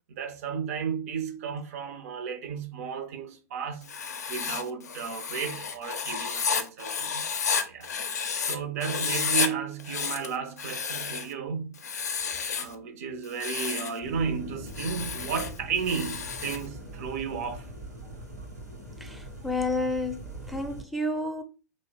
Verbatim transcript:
that sometimes peace come from uh, letting small things pass without uh, weight or giving attention to them. Yeah. So that's made me ask you my last question to you, uh, which is very uh, you know interesting. What tiny things throw you off? Well, thank you.